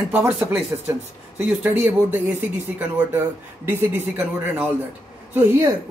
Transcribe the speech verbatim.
and power supply systems. So you study about the A C D C converter, D C D C converter and all that. So here